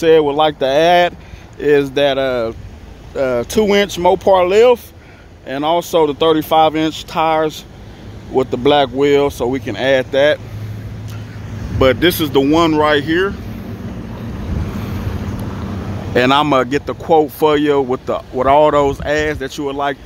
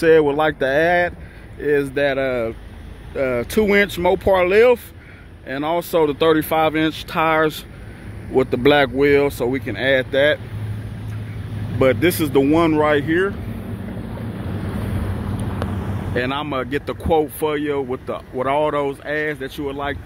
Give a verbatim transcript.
said would like to add is that uh, uh, two inch Mopar lift and also the thirty-five inch tires with the black wheel, so we can add that. But this is the one right here, and I'm gonna get the quote for you with the with all those ads that you would like